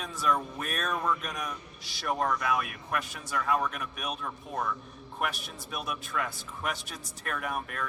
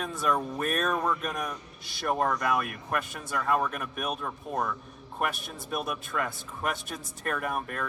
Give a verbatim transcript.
Questions are where we're going to show our value. Questions are how we're going to build rapport. Questions build up trust. Questions tear down barriers.